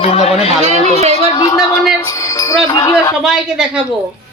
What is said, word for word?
বৃন্দাবনে ভালো মতো এবার বৃন্দাবনের পুরো ভিডিও সবাইকে দেখাবো।